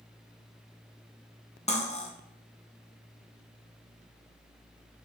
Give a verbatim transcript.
(no speech)